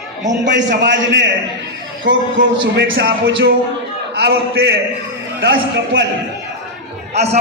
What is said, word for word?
મુંબઈ સમાજને ખૂબ ખૂબ શુભેચ્છા આપું છું. આ વખતે દસ કપલ આ